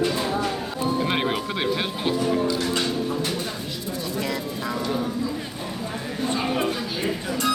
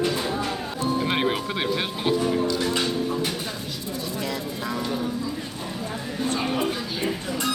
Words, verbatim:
옛날 이거 옆에도 이렇게 해줬던 것 같은데. 맛있겠다.